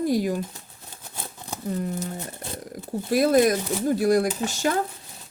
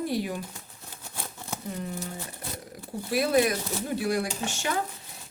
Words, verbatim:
Купили, ну, ділили куща